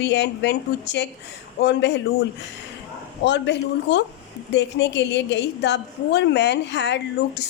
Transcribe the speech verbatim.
and went to check on बहलूल, और बहलूल को देखने के लिए गई। The poor man had looked